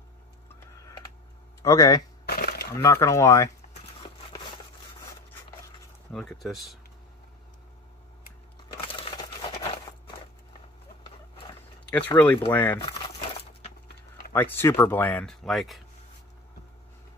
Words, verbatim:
Okay, I'm not gonna lie. Look at this. It's really bland. Like super bland. Like